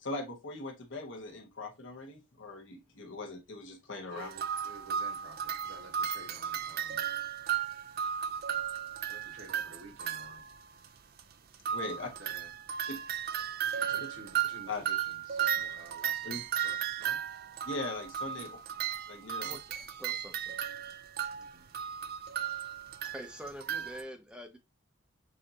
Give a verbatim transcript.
So like before you went to bed, was it in profit already, or you, it wasn't? It was just playing around. It was in profit. I left the trade on. Um, I left the trade over the weekend on. Wait, I. Uh, it, it took two two uh, positions uh, last week. So, no? Yeah, like Sunday, like near. So, so, so. Hey son, if you're there, uh,